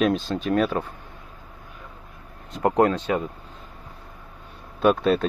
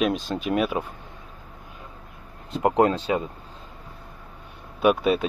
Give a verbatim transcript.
семьдесят сантиметров спокойно сядут. Так-то это